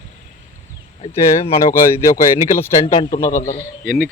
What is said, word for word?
అయితే మన ఒక ఇది ఒక ఎన్నికల స్టంట్ అంటున్నారు అందరూ. ఎన్నిక